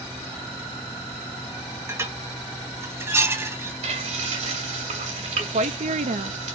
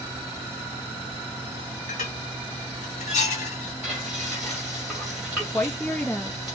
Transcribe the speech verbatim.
Quite wearied out,